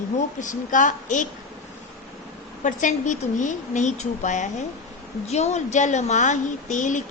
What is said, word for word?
हो, कृष्ण का एक परसेंट भी तुम्हें नहीं छू पाया है। ज्यों जल माही तेल